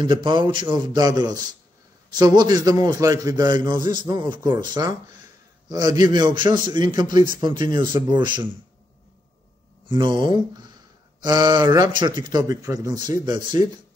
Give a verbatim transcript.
in the pouch of Douglas. So what is the most likely diagnosis? No, of course, huh? Uh, give me options. Incomplete spontaneous abortion. No. Uh, ruptured ectopic pregnancy, that's it.